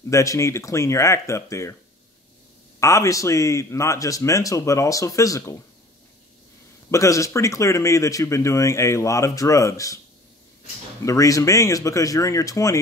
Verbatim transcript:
that you need to clean your act up there. Obviously, not just mental, but also physical. Because it's pretty clear to me that you've been doing a lot of drugs. The reason being is because you're in your twenties.